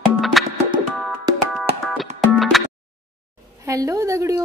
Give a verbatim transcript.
hello दगड़ियों,